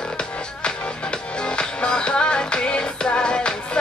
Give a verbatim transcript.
My heart beats silent.